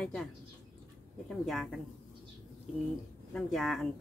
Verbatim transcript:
จ้ะเฮ็ดน้ำยากันกินน้ำยาอัน